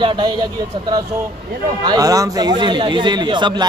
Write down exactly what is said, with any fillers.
ढाई हजार की सत्रह सौ आराम से इजीली इजीली सब